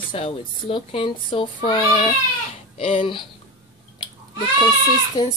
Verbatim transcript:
That's how it's looking so far, and the consistency